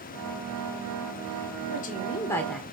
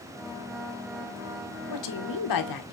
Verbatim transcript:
What do you mean by that?